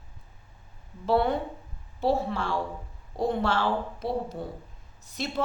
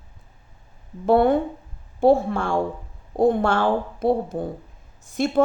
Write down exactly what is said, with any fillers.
bom por mal ou mal por bom. Se